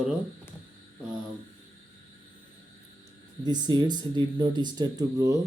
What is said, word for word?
The seeds did not start to grow.